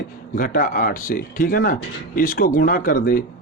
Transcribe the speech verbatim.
घटा आठ से, ठीक है ना। इसको गुणा कर दे